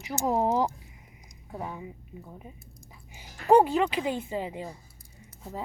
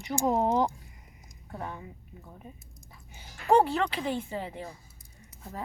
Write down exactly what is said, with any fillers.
주고 그 다음 이거를 꼭 이렇게 돼 있어야 돼요. 봐봐요.